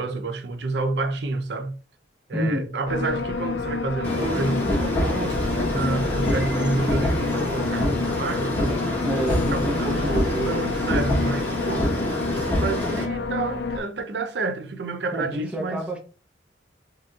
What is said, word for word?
eu gosto muito de usar o patinho, sabe? É, Uhum. apesar de que quando você vai fazer cover, ah, eu peço muito colocar muito mais, fica um pouco certo, mas, mas ele tá, até que dá certo, ele fica meio A gente quebradinho, mas acaba